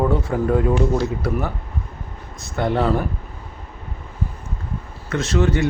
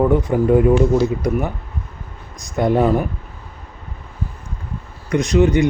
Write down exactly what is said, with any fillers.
Road ഫ്രണ്ടേജോട് കൂടി കിട്ടുന്ന സ്ഥലമാണ്. തൃശ്ശൂർ ജില്ല